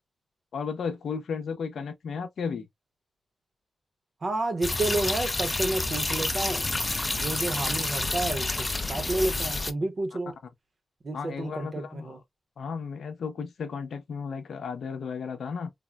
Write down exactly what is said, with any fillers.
और बताओ, school friend से कोई कनेक्ट में है आपके अभी? हाँ हाँ, जितने लोग हैं सबसे मैं पूछ लेता हूँ। जो जो हामी भरता है उसको साथ ले लेता हूँ। तुम भी पूछ लो हाँ हाँ, जिनसे एक तुम बार कांटेक्ट में मतलब, हो। हाँ मैं तो कुछ से कांटेक्ट में हूँ, लाइक आदर्श वगैरह था ना,